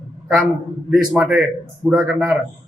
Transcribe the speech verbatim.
કામ દેશ માટે પૂરા કરનાર